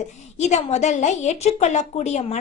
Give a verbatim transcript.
இதை முதல்ல ஏற்றுக்கொள்ளக்கூடிய மன